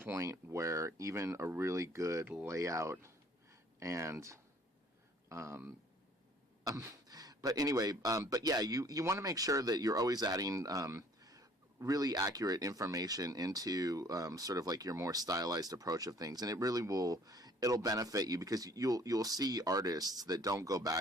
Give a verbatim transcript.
point where even a really good layout and um, um but anyway um, but yeah you you want to make sure that you're always adding um, really accurate information into um, sort of like your more stylized approach of things, and it really will it'll benefit you, because you'll you'll see artists that don't go back